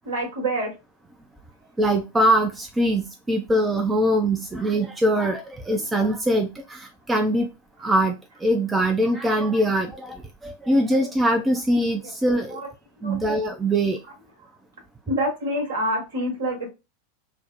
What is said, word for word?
Like where? like parks, streets, people, homes, nature, a sunset can be art, a garden can be art. You just have to see it's uh, the way. That makes art seems like